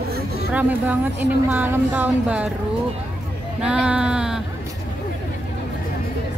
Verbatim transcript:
Rame banget ini malam tahun baru. Nah,